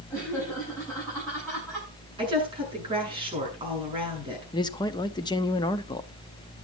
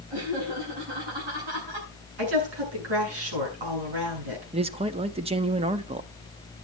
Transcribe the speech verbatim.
I just cut the grass short all around it. It is quite like the genuine article.